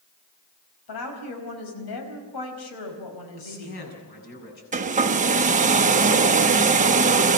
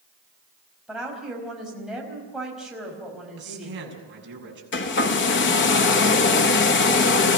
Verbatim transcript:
But out here, one is never quite sure of what one is seeing. Stand, my dear Richard.